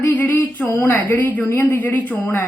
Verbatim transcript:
ਦੀ ਜਿਹੜੀ ਚੋਣ ਹੈ, ਜਿਹੜੀ ਯੂਨੀਅਨ ਦੀ ਜਿਹੜੀ ਚੋਣ ਹੈ